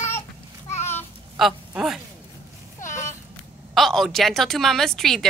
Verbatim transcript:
Oh, what? Uh-oh, gentle to Mama's treat there.